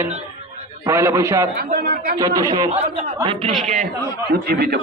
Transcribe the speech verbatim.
পয়লা বৈশাখ চোদ্দশো বত্রিশকে উজ্জীবিত